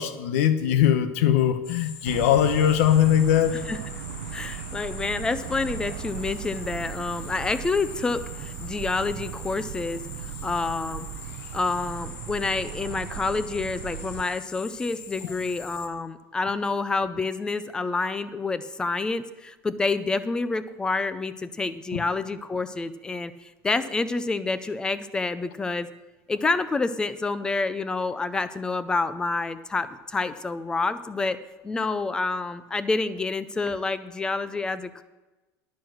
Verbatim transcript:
lead you to geology or something like that? Like, man, that's funny that you mentioned that. Um, I actually took geology courses um, um, when I in my college years, like for my associate's degree. Um, I don't know how business aligned with science, but they definitely required me to take geology courses, and that's interesting that you asked that because it kind of put a sense on there. You know, I got to know about my top types of rocks, but no, um, I didn't get into like geology as a